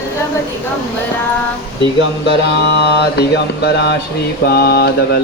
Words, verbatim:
Digambara Digambara Digambara Shripad